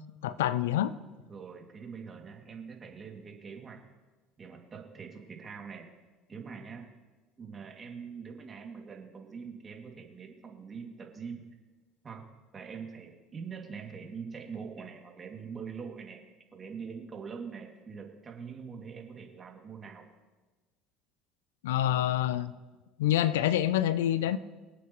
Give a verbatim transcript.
tập tành gì hết. Rồi thế thì bây giờ nhá, em sẽ phải lên một cái kế hoạch để mà tập thể dục thể thao này. Nếu mà nhá, mà em nếu mà nhà em mà gần phòng gym thì em có thể đến phòng gym tập gym, hoặc là em phải ít nhất là em phải đi chạy bộ này, hoặc là em đi bơi lội này, hoặc là em đi đánh cầu lông này. Thì bây giờ trong những cái môn đấy em có thể làm được môn nào? Ờ, như anh kể thì em có thể đi đánh